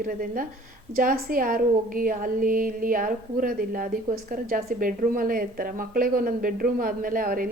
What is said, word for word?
ಇರೋದ್ರಿಂದ ಜಾಸ್ತಿ ಯಾರು ಹೋಗಿ ಅಲ್ಲಿ ಇಲ್ಲಿ ಯಾರು ಕೂರೋದಿಲ್ಲ. ಅದಕ್ಕೋಸ್ಕರ ಜಾಸ್ತಿ ಬೆಡ್ರೂಮಲ್ಲೇ ಇರ್ತಾರೆ. ಮಕ್ಕಳಿಗೆ ಒಂದೊಂದು ಬೆಡ್ರೂಮ್ ಆದಮೇಲೆ ಅವರೆಲ್ಲ